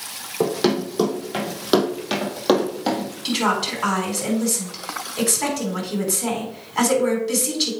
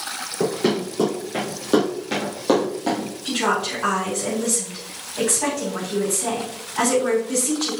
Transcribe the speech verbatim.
He dropped her eyes and listened, expecting what he would say, as it were beseeching